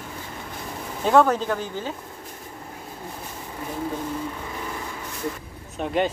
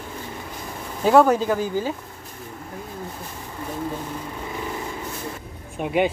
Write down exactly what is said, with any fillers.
Ikaw ba hindi ka bibili? So guys,